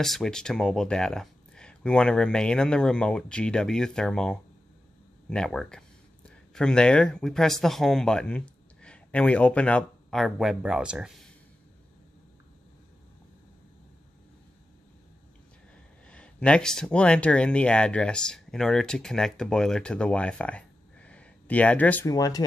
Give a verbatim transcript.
switch to mobile data. We want to remain on the remote G W Thermal network. From there, we press the home button and we open up our web browser. Next, we'll enter in the address in order to connect the boiler to the Wi-Fi. The address we want to